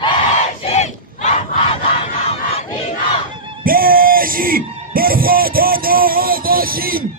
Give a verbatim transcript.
Beji, berkhata da